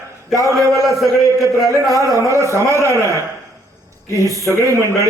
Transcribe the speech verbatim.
गाव लेवलला सगळे एकत्र आले ना, आज आम्हाला समाधान आहे की ही सगळी मंडळी